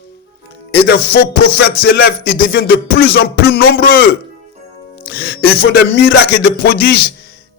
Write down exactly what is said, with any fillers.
Et des faux prophètes s'élèvent, ils deviennent de plus en plus nombreux. Ils font des miracles et des prodiges.